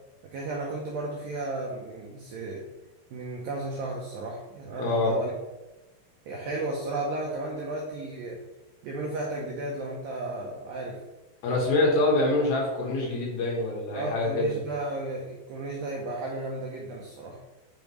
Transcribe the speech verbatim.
كانت انا كنت برضو فيها من س- من كذا شهر الصراحة، يعني انا رحتها اه. قريب. هي حلوة الصراحة، ده كمان دلوقتي بيعملوا فيها تجديدات لو انت عارف. انا سمعت اه بيعملوا مش عارف كورنيش جديد باين ولا اي اه حاجه الكورنيش كده. ده، الكورنيش ده هيبقى حاجة جامدة جدا الصراحة.